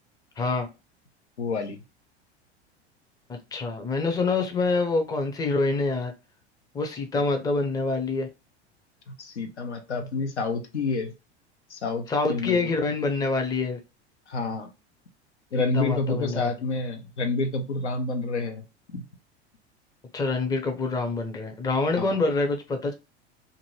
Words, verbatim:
हाँ। वो वाली। अच्छा, मैंने सुना उसमें वो कौन सी हीरोइन है यार, वो सीता माता बनने वाली है। सीता माता अपनी साउथ की है। साउथ की साउथ की फिल्म एक है। हीरोइन बनने वाली है, हाँ। सीता रणबीर माता कपूर के बनने साथ वाली। में। रणबीर कपूर राम बन रहे हैं। अच्छा, रणबीर कपूर राम बन रहे हैं, रावण कौन हाँ। बन रहा है कुछ पता?